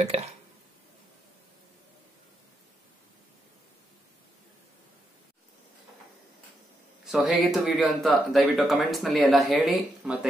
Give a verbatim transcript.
Okay. So ಹೇಗಿತ್ತು video ಅಂತ ದಯವಿಟ್ಟು ಕಮೆಂಟ್ಸ್ ನಲ್ಲಿ ಎಲ್ಲ ಹೇಳಿ. ಮತ್ತೆ